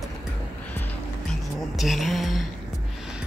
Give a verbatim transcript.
A little dinner.